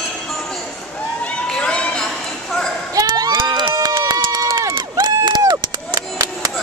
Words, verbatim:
Thomas. Aaron Matthew Park. Yeah!